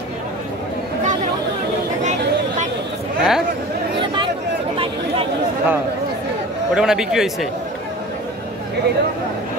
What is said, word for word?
হ্যাঁ হ্যাঁ ওটা মানে বিক্রি হয়েছে।